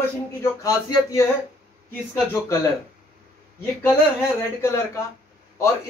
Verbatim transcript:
machine की जो खासियत यह है कि इसका जो कलर, ये कलर है रेड कलर का, और